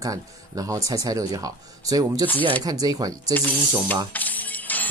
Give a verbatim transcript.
看，然后猜猜乐就好。所以我们就直接来看这一款这支英雄吧。